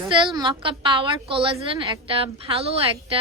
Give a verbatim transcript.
sell Mecca পাওয়ার collagen একটা ভালো একটা